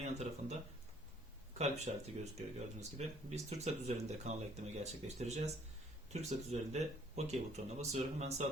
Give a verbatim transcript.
yan tarafında kalp işareti gözüküyor gördüğünüz gibi. Biz TürkSat üzerinde kanal ekleme gerçekleştireceğiz. TürkSat üzerinde OK butonuna basıyorum. Hemen sağ